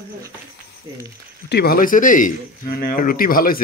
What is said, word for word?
রুটি ভালো হয়েছে রে, রুটি ভালো হয়েছে।